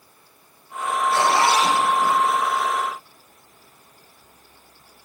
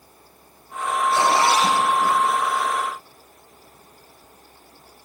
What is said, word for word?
(no speech)